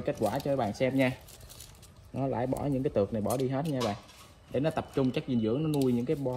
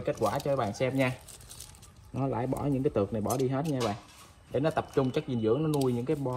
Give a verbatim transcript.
kết quả cho các bạn xem nha. Nó lại bỏ những cái tược này bỏ đi hết nha các bạn, để nó tập trung chất dinh dưỡng, nó nuôi những cái bo